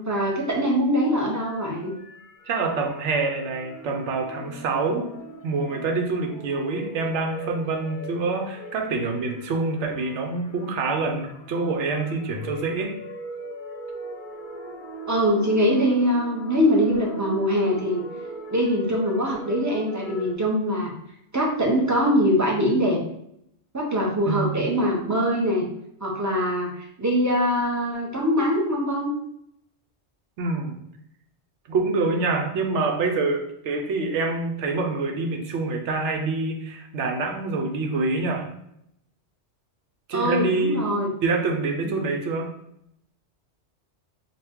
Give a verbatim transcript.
Và cái tỉnh em muốn đến là ở đâu vậy? Chắc là tầm hè này này, tầm vào tháng sáu, mùa người ta đi du lịch nhiều ý. Em đang phân vân giữa các tỉnh ở miền Trung, tại vì nó cũng khá gần chỗ của em di chuyển cho dễ. Ừ, chị nghĩ đi ờ, nếu mà đi du lịch vào mùa hè thì đi miền Trung là quá hợp lý với em, tại vì miền Trung là các tỉnh có nhiều bãi biển đẹp, rất là phù Ừ. hợp để mà bơi này, hoặc là đi ờ, tắm nắng vân vân. Ừ. Cũng được nha, nhưng mà bây giờ thế thì em thấy mọi người đi miền Trung người ta hay đi Đà Nẵng rồi đi Huế nhỉ? Chị đã Ừ, đúng đi, rồi. chị đã từng đến cái chỗ đấy chưa?